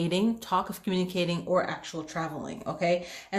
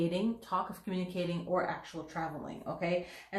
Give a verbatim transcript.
talk of communicating, or actual traveling, okay? And